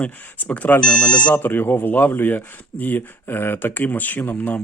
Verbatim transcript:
Спектральний аналізатор його влавлює і е, таким чином нам